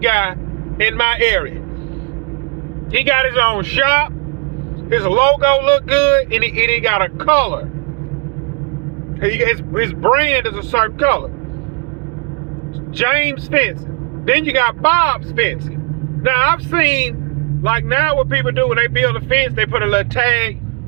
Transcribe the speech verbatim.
guy in my area. He got his own shop. His logo look good, and he, and he got a color. He, his, his brand is a certain color. James Fencing. Then you got Bob's Fencing. Now I've seen, like now what people do when they build a fence, they put a little tag